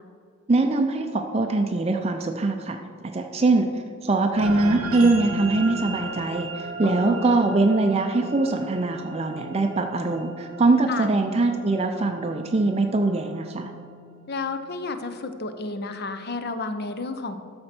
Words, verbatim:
แนะนำให้ขอโทษทันทีด้วยความสุภาพค่ะอาจจะเช่นขออภัยนะถ้าเรื่องเนี้ยทำให้ไม่สบายใจแล้วก็เว้นระยะให้คู่สนทนาของเราเนี่ยได้ปรับอารมณ์พร้อมกับแสดงค่ะท่าทีรับฟังโดยที่ไม่โต้แย้งอะค่ะ แล้วถ้าอยากจะฝึกตัวเองนะคะให้ระวังในเรื่องของ